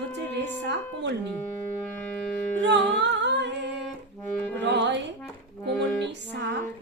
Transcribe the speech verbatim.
হচ্ছে রে সা কোমল নি, র র কোমল নি সা